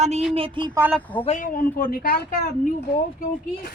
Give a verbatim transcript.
मेथी पालक हो गई, उनको निकाल कर न्यू बो, क्योंकि